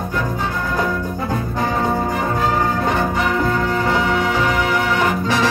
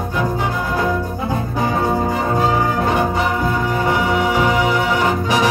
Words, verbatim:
(no speech)